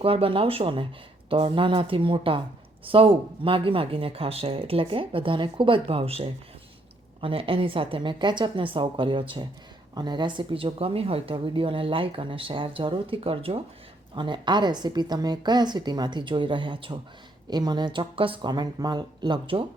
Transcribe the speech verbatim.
એકવાર બનાવશો ને તો નાનાથી મોટા સૌ માગી માગીને ખાશે, એટલે કે બધાને ખૂબ જ ભાવશે. અને એની સાથે મેં કેચઅપને સર્વ કર્યો છે. અને રેસીપી જો ગમી હોય તો વિડીયોને લાઇક અને શેર જરૂરથી કરજો. અને આ રેસીપી તમે કયા સિટીમાંથી જોઈ રહ્યા છો એ મને ચોક્કસ કોમેન્ટમાં લખજો.